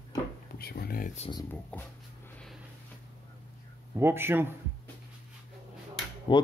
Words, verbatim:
Пусть валяется сбоку. В общем,